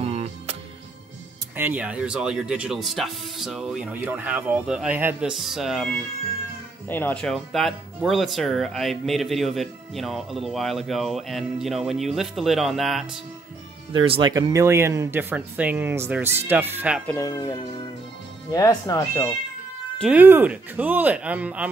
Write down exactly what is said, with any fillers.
And yeah, here's all your digital stuff. So, you know, you don't have all the... I had this... Um, hey, Nacho. That Wurlitzer, I made a video of it, you know, a little while ago. And, you know, when you lift the lid on that, there's like a million different things. There's stuff happening and... Yes, Nacho. Dude, cool it. I'm... I'm